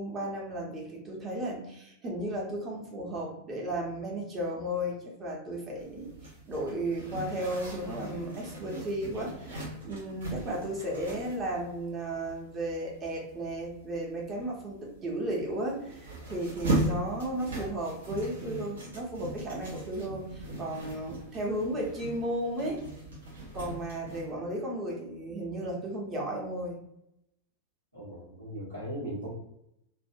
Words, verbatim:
ba năm làm việc thì tôi thấy là hình như là tôi không phù hợp để làm manager thôi, chắc là tôi phải đổi qua theo hướng làm expertise quá. Chắc là tôi sẽ làm về ad nè, về mấy cái mà phân tích dữ liệu á, thì thì nó nó phù hợp với tôi hơn, nó phù hợp với khả năng của tôi hơn. Còn theo hướng về chuyên môn ấy, còn mà về quản lý con người thì hình như là tôi không giỏi thôi. Ồ, nhiều cái mình không